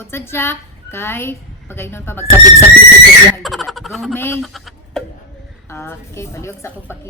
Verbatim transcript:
Sadya kay pagaynon pa magsapit-sapit sa dila. Go, May. Okay, palihog sa akong paki.